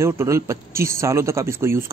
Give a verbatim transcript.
total पच्चीस सालों तक आप इसको यूज़